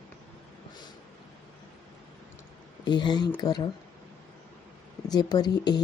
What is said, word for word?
ଏହା ହିଁ କର ଯେପରି ଏହି